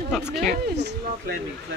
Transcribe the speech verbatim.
That's cute.